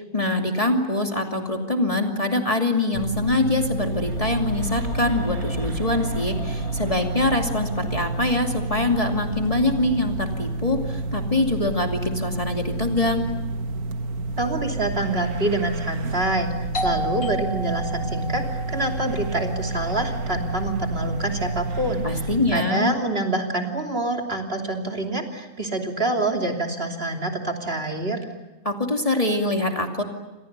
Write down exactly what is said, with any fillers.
Nah, di kampus atau grup teman, kadang ada nih yang sengaja sebar berita yang menyesatkan buat lucu-lucuan sih. Sebaiknya respon seperti apa ya supaya nggak makin banyak nih yang tertipu, tapi juga nggak bikin suasana jadi tegang. Kamu bisa tanggapi dengan santai, lalu beri penjelasan singkat kenapa berita itu salah tanpa mempermalukan siapapun. Pastinya. Kadang menambahkan humor atau contoh ringan bisa juga loh jaga suasana tetap cair. Aku tuh sering lihat akun